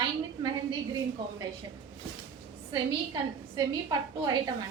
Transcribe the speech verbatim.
Fine with mehendi green combination. Semi con semi pattu item.